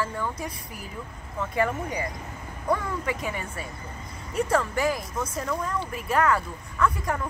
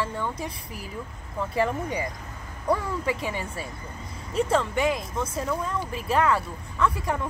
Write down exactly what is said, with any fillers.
a não ter filho com aquela mulher. Um pequeno exemplo. E também você não é obrigado a ficar no